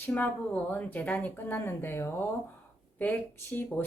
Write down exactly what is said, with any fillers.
치마 부분 재단이 끝났는데요. 백십오